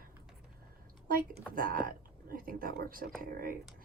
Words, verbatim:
like that. I think that works okay, right?